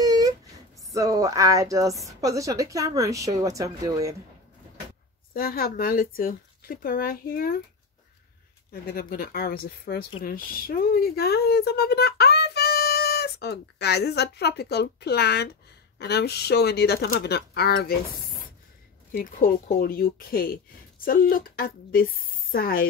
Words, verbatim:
So I just position the camera and show you what I'm doing. So I have my little clipper right here, and then I'm gonna harvest the first one and show you guys. I'm having a harvest. Oh guys, this is a tropical plant, and I'm showing you that I'm having a harvest in cold cold U K. So look at this size.